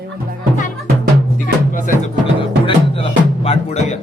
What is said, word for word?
ठीक आहे, बसायचं पुढे पुढे चला पाठ पुढे घ्या.